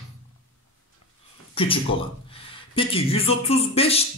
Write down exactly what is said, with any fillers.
Küçük olan. Peki yüz otuz beş